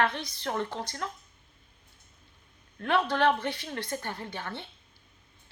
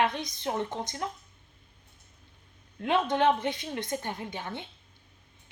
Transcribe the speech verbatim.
arrive sur le continent. Lors de leur briefing le sept avril dernier,